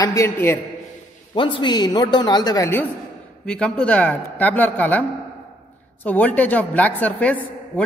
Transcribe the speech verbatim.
ambient air. Once we note down all the values, we come to the tabular column. So voltage of black surface,